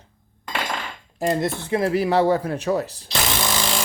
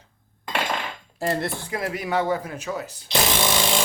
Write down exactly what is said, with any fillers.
And this is going to be my weapon of choice.